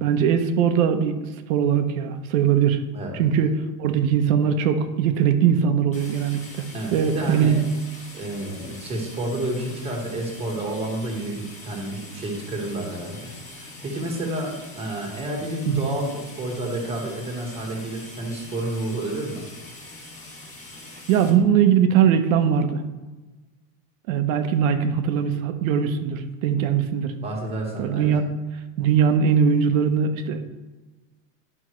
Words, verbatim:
Bence e-spor da bir spor olarak ya sayılabilir. Evet. Çünkü oradaki insanlar çok yetenekli insanlar oluyor genellikle. Evet. Ve yani, e, şey, sporda böyle bir şey çıkarsa e-sporda olanla da gibi bir tane şey çıkarırlar herhalde. Peki mesela e, eğer bizim doğal sporcular rekabet edemez hale gelirse senin sporun ruhu ölür mü? Ya bununla ilgili bir tane reklam vardı. Ee, belki Nike'ın hatırlamışsın, görmüşsündür, denk gelmişsindir. Bahsedersen. Dünya, dünyanın en iyi oyuncularını işte